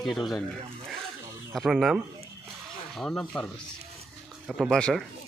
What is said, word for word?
এটাও জানি না। আপনার নাম? আমার নাম পারভেজ। আপনার বাসা?